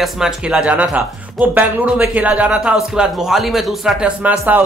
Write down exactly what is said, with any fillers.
Test match खेला जाना था वो बेंगलुरु में खेला जाना था। उसके बाद मोहाली में दूसरा टेस्ट मैच था।